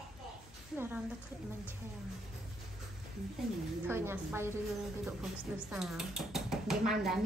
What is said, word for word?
Nè làm được thịt mình chèo. Thôi nhà bay rương cái độ không sưu xào. Nhưng mà